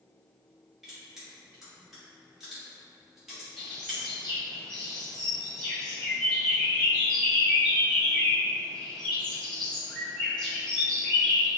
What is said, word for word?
(no speech)